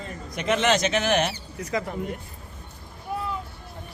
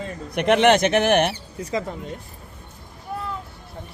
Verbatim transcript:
చక్కెర లేదా చక్కెర లేదా తీసుకొస్తాను.